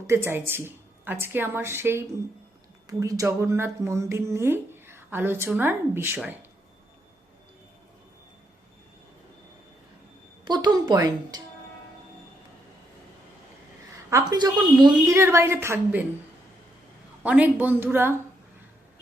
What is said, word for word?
করতে চাইছি। আজকে আমার সেই পুরী জগন্নাথ মন্দির নিয়ে আলোচনার বিষয়। প্রথম পয়েন্ট, আপনি যখন মন্দিরের বাইরে থাকবেন, অনেক বন্ধুরা